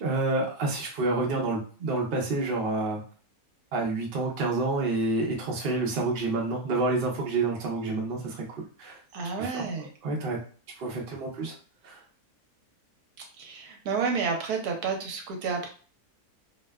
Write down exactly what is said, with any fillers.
Heu, ah si je pouvais revenir dans le dans le passé, genre à à huit ans, quinze ans et et transférer le cerveau que j'ai maintenant, d'avoir les infos que j'ai dans le cerveau que j'ai maintenant, ça serait cool. Tu Ah peux faire ouais! ouais, tu as tu pourrais faire tellement plus. Bah ouais, mais après tu as pas tout ce côté appr